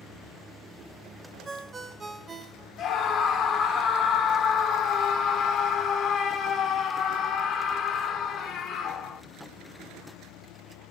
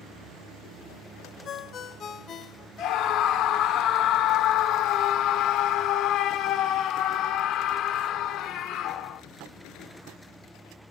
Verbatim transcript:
(no speech)